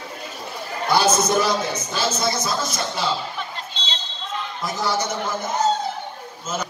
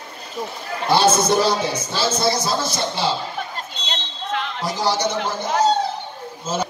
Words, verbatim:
Masih Cervantes dan saya satu shot now. Pagkakata ng bola.